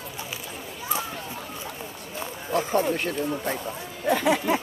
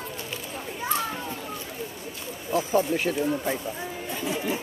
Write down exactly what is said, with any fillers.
I'll publish it in the paper.